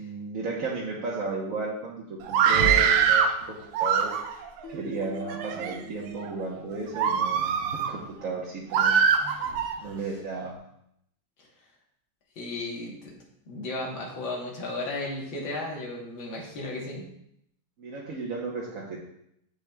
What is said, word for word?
Mira que a mí me pasaba igual cuando yo compré una- un computador, quería pasar el tiempo jugando eso y no, el computadorcito no, no le daba. ¿Y t- t- llevas, has jugado muchas horas el G T A? Yo me imagino que sí. Mira que yo ya lo rescaté.